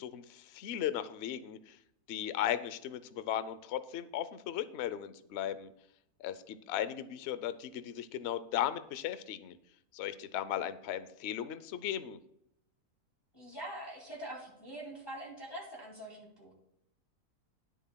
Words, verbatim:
suchen viele nach Wegen, die eigene Stimme zu bewahren und trotzdem offen für Rückmeldungen zu bleiben. Es gibt einige Bücher und Artikel, die sich genau damit beschäftigen. Soll ich dir da mal ein paar Empfehlungen zu geben? Ja, ich hätte auf jeden Fall Interesse an solchen Booten.